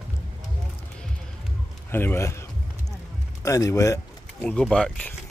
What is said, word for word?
Anyway, anyway, we'll go back.